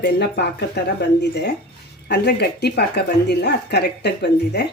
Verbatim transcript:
ಬೆಲ್ಲ ಪಾಕ ಥರ ಬಂದಿದೆ, ಅಂದರೆ ಗಟ್ಟಿ ಪಾಕ ಬಂದಿಲ್ಲ, ಅದು ಕರೆಕ್ಟಾಗಿ ಬಂದಿದೆ.